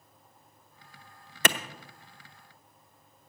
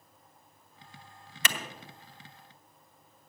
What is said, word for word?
(no speech)